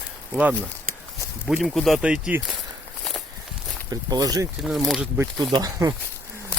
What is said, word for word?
Ладно, будем куда-то идти. Предположительно, может быть, туда.